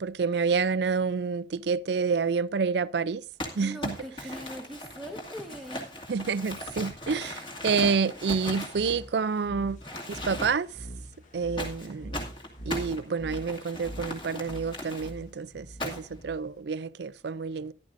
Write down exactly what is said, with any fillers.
porque me había ganado un tiquete de avión para ir a París. No te creo, qué suerte. Sí. Eh, y fui con mis papás eh, y bueno, ahí me encontré con un par de amigos también, entonces ese es otro viaje que fue muy lindo.